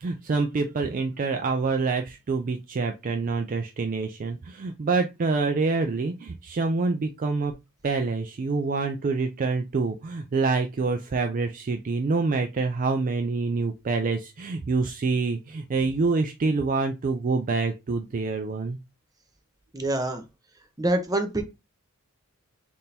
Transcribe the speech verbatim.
Some people enter our lives to be chapter, not destination, but uh, rarely someone become a palace you want to return to, like your favorite city. No matter how many new palace you see, uh, you still want to go back to their one. Yeah, that one pic